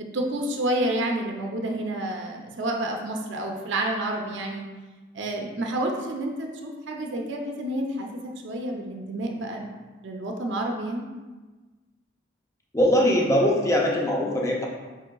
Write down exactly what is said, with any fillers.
الطقوس شوية يعني اللي موجودة هنا سواء بقى في مصر أو في العالم العربي يعني، آآ ما حاولتش إن أنت تشوف حاجة زي كده بحيث إن هي تحسسك شوية بالانتماء بقى للوطن العربي يعني؟ والله باروح في أماكن معروفة اللي هي بتاعة